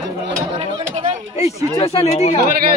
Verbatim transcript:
এই সিচুয়েশন এদিকে